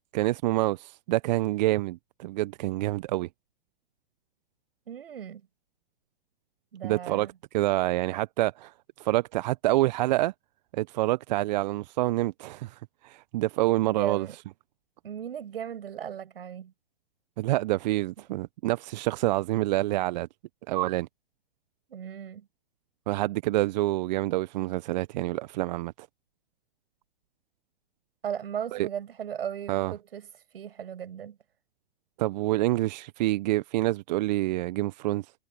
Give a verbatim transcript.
كان اسمه ماوس، ده كان جامد، ده بجد كان جامد قوي. امم. ده ده. اتفرجت كده يعني، حتى اتفرجت حتى اول حلقة اتفرجت عليه على نصها ونمت. ده في اول مرة ده خالص. مين الجامد اللي قالك عليه؟ لا ده في نفس الشخص العظيم اللي قال لي على الاولاني. امم. حد كده ذو جامد قوي في المسلسلات يعني والافلام عامة. اه لا، ماوس طيب. بجد حلو قوي، اه. وبلوت تويست فيه حلو جدا. طب والانجليش في جي... في ناس بتقول لي جيم اوف ثرونز.